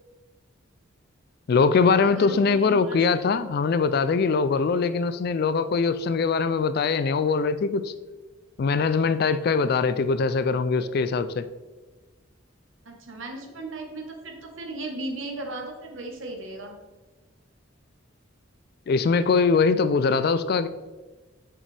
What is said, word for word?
Law के बारे में तो उसने एक बार वो किया था, हमने बताया था कि लॉ कर लो, लेकिन उसने लॉ का कोई ऑप्शन के बारे में बताया ही नहीं। वो बोल रही थी कुछ मैनेजमेंट टाइप का ही बता रही थी, कुछ ऐसा करूंगी उसके हिसाब से। अच्छा, मैनेजमेंट टाइप में तो फिर तो फिर ये बीबीए करवा दो, फिर वही सही रहेगा। इसमें कोई वही तो पूछ रहा था उसका,